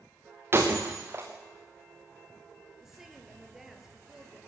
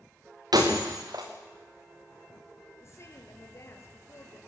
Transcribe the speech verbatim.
The singing and the dance before dinner